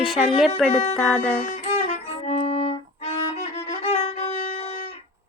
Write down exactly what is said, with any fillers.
ശല്യപ്പെടുത്താതെ